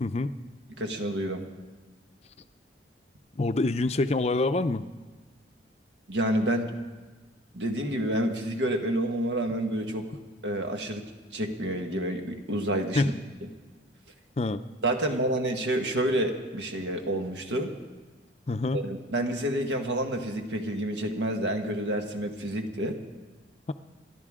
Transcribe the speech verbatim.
Hı hı. Birkaçını duydum. Orada ilgini çeken olaylar var mı? Yani ben dediğim gibi ben fizik öğretmeni olmama rağmen böyle çok e, aşırı çekmiyor ilgimi uzay dışındaki. Ha. Zaten bana hani şey- şöyle bir şey olmuştu. Hı E, hı. Ben lisedeyken falan da fizik pek ilgimi çekmezdi. En kötü dersim hep fizikti.